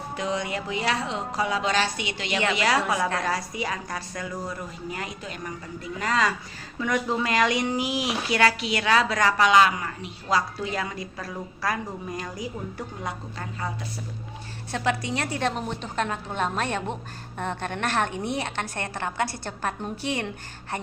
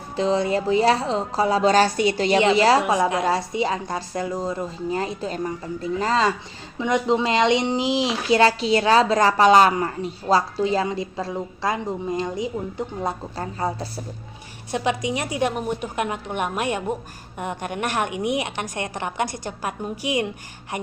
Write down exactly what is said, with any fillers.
Betul ya Bu ya, uh, kolaborasi itu ya, ya Bu ya, kolaborasi sekali antar seluruhnya itu emang penting. Nah, menurut Bu Meli nih, kira-kira berapa lama nih waktu yang diperlukan Bu Meli untuk melakukan hal tersebut? Sepertinya tidak membutuhkan waktu lama ya Bu, e, karena hal ini akan saya terapkan secepat mungkin. Hanya